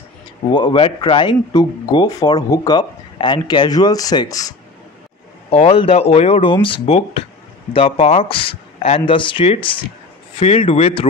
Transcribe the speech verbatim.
were trying to go for hookup and casual sex. All the Oyo rooms booked, the parks and the streets filled with